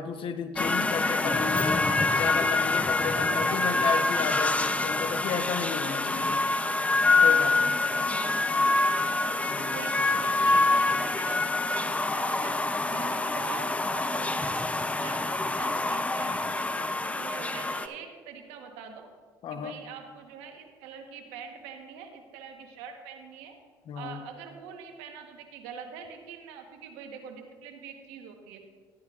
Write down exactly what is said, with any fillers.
दूसरे दिन चेंज करके ज़्यादा महंगे कपड़े हैं तभी मेंटालिटी आ जाती है, तो देखिए ऐसा नहीं है, कोई बात नहीं। एक तरीका बता दो कि भाई आपको जो है इस कलर की पैंट पहननी है, इस कलर की शर्ट पहननी है। आ, अगर वो नहीं पहना तो देखिए गलत है, लेकिन क्योंकि भाई देखो डिसिप्लिन भी एक चीज होती है,